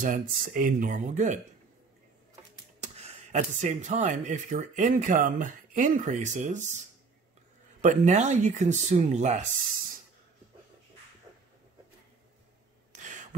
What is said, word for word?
represents a normal good. At the same time, if your income increases, but now you consume less,